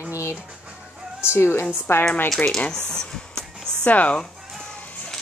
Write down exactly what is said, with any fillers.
I need to inspire my greatness. So,